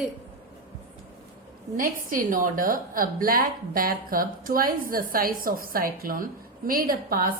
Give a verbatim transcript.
Next in order, a black bear cub twice the size of Cyclone made a pass